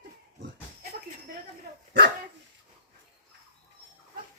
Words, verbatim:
Eh, pag-bilog na bilog.